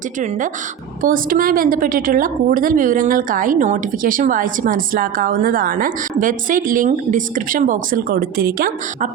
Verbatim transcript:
ിട്ടുണ്ട് പോസ്റ്റുമായി ബന്ധപ്പെട്ടിട്ടുള്ള കൂടുതൽ വിവരങ്ങൾക്കായി നോട്ടിഫിക്കേഷൻ വായിച്ച് മനസ്സിലാക്കാവുന്നതാണ്. വെബ്സൈറ്റ് ലിങ്ക് ഡിസ്ക്രിപ്ഷൻ ബോക്സിൽ കൊടുത്തിരിക്കാം.